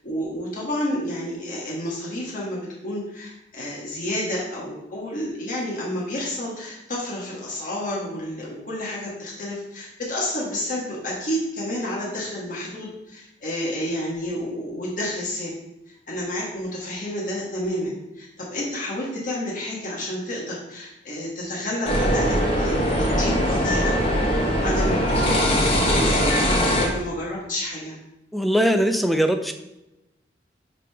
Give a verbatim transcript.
و وطبعًا يعني آآ المصاريف لمّا بتكون آآ زيادة أو أو ال يعني أمّا بيحصل طَفرة في الأسعار وال وكل حاجة بتختلف، بتأثّر بالسلب أكيد كمان على الدخل المحدود آآ يعني و والدخل الثابت، أنا معاك ومتفهّمة ده تمامًا. طَب أنت حاولت تعمل حاجة عشان تقدر آآ تتغلّب على ال ال الضيقة دي أو عدم الوفور والّا ما جرّبتش حاجة؟ والله أنا لسه ما جرّبتش